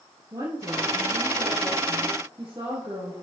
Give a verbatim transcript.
One day, in one of the lessons, he saw a girl